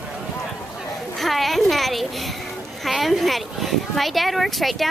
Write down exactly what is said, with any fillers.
Hi, I'm Maddie. Hi, I'm Maddie. My dad works right down